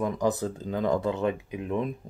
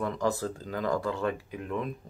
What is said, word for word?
اصلا قصد ان انا ادرج اللون